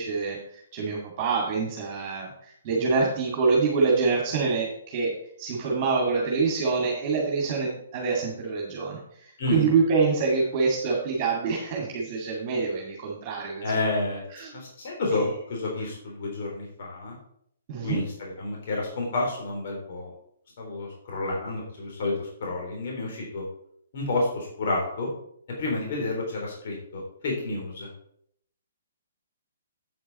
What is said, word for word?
C'è c'è mio papà, pensa legge un articolo, è di quella generazione che si informava con la televisione e la televisione aveva sempre ragione. Quindi Mh. lui pensa che questo è applicabile anche ai social media, poi è il contrario casomai. Eh, ma s sai cosa ho E cosa ho visto due giorni fa su Mh-mh. Instagram, che era scomparso da un bel po'? Stavo scrollando, facevo il solito scrolling e mi è uscito un post oscurato e prima di vederlo c'era scritto: "Fake news".